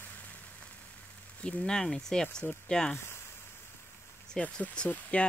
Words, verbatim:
กินนั่งนี่แซ่บสุดจ้าแซ่บสุดๆจ้า